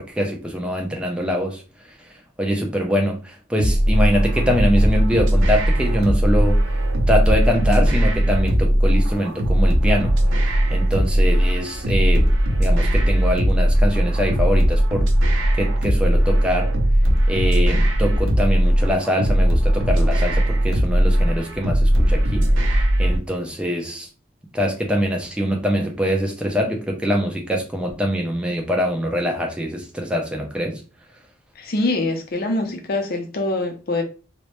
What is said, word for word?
que así pues uno va entrenando la voz. Oye, súper bueno. Pues imagínate que también a mí se me olvidó contarte que yo no solo trato de cantar, sino que también toco el instrumento como el piano. Entonces, eh, digamos que tengo algunas canciones ahí favoritas por, que, que suelo tocar. Eh, toco también mucho la salsa, me gusta tocar la salsa porque es uno de los géneros que más se escucha aquí. Entonces, sabes que también así uno también se puede desestresar. Yo creo que la música es como también un medio para uno relajarse y desestresarse, ¿no crees? Sí, es que la música es el todo, puede